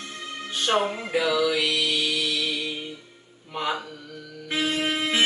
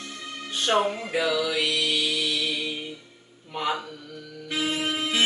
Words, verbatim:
sống đời mặn